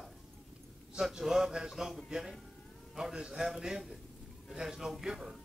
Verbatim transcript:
Such a love has no beginning, nor does it have an ending. It has no giver.